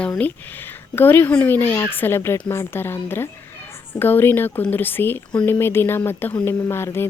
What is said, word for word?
ಉಣಿ ಗೌರಿ ಹುಣ್ಣಿಮೆನ ಯಾಕೆ ಸೆಲೆಬ್ರೇಟ್ ಮಾಡ್ತಾರೆ ಅಂದ್ರೆ ಗೌರಿನ ಕುಂದ್ರಿಸಿ ಹುಣ್ಣಿಮೆ ದಿನ ಮತ್ತು ಹುಣ್ಣಿಮೆ ಮಾರನೇ